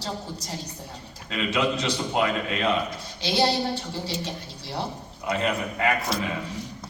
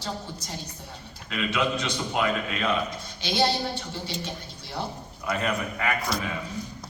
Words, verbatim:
고찰이 있어야 합니다. And it doesn't just apply to A I. 에이아이만 적용되는 게 아니고요. I have an acronym.